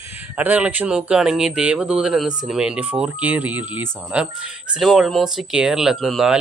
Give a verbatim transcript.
അടുത്ത കളക്ഷൻ നോക്കുകയാണെങ്കിൽ ദേവദൂതൻ എന്ന സിനിമേൻ്റെ four K re റിലീസാണ്. Cinema almost കേരളത്തിൽ നിന്ന് നാല്